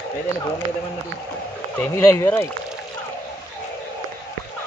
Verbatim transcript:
මේ දෙන්නේ ෆෝන් එක දෙමන්න තු. දෙමිලා ඉවරයි.